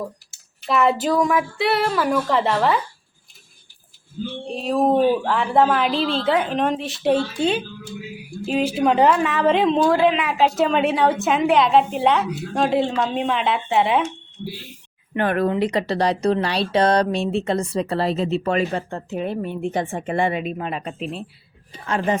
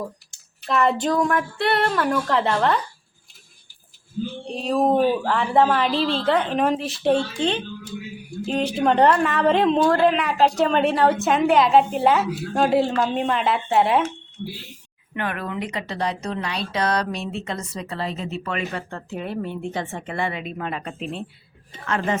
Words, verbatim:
ಕಾಜು ಮತ್ತು ಮನೋಕ್ ಅದಾವ. ಇವು ಅರ್ಧ ಮಾಡೀವಿ. ಈಗ ಇನ್ನೊಂದಿಷ್ಟು ಐತಿ, ಇವಿಷ್ಟು ಮಾಡುವ. ನಾ ಬರೀ ಮೂರೇ ನಾಲ್ಕು ಅಷ್ಟೇ ಮಾಡಿ, ನಾವು ಚಂದೇ ಆಗತ್ತಿಲ್ಲ ನೋಡ್ರಿ. ಇಲ್ಲಿ ಮಮ್ಮಿ ಮಾಡತ್ತಾರ ನೋಡ್ರಿ. ಉಂಡೆ ಕಟ್ಟೋದಾಯ್ತು. ನೈಟ್ ಮೆಹಂದಿ ಕಲಿಸ್ಬೇಕಲ್ಲ, ಈಗ ದೀಪಾವಳಿ ಬರ್ತಂತ ಹೇಳಿ ಮೆಹಂದಿ ಕಲ್ಸೋಕ್ಕೆಲ್ಲ ರೆಡಿ ಮಾಡಾಕತ್ತೀನಿ. ಅರ್ಧ